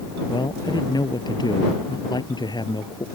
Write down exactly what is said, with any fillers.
Well, I didn't know what to do. I'd like you to have no